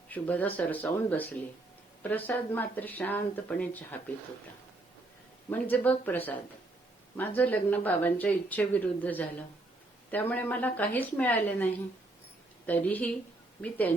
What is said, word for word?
शुभदा सरसावून बसली. प्रसाद मात्र शांतपणे चहा पित होता. म्हणजे बघ प्रसाद, माझं लग्न बाबांच्या इच्छेविरुद्ध झालं, त्यामुळे मला काहीच मिळाले नाही. तरीही मी